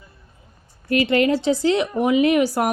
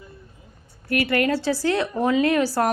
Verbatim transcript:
ఈ ట్రైన్ వచ్చేసి ఓన్లీ